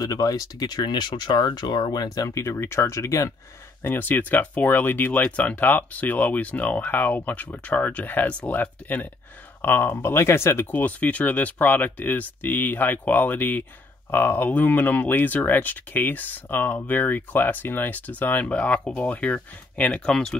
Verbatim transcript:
the device to get your initial charge, or when it's empty to recharge it again. And you'll see it's got four L E D lights on top, so you'll always know how much of a charge it has left in it. Um, but like I said, the coolest feature of this product is the high quality uh, aluminum laser etched case. Uh, very classy, nice design by Aquaball here. And it comes with